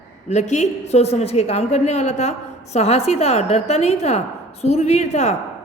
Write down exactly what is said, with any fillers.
lucky सोच समझ के काम करने वाला था, साहसी था, डरता नहीं था, सूरवीर था,